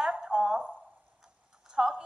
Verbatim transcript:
left off talking